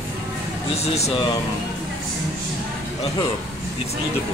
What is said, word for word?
This is um, a herb. It's edible.